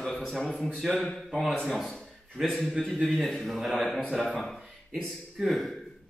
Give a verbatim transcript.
Votre cerveau fonctionne pendant la séance. Je vous laisse une petite devinette, je vous donnerai la réponse à la fin. Est-ce que